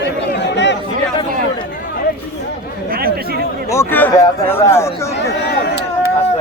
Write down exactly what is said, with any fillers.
ওকে